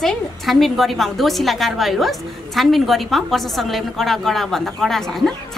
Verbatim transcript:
चाहिँ छानबिन गरी पाऊँ, दोषीलाई कारबाही होस्, छानबिन गरी पाऊँ, प्रशासनले पनि कडा कडा भन्दा कडा हैन